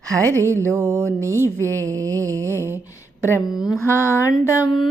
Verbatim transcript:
హరిలో నీవే బ్రహ్మాండం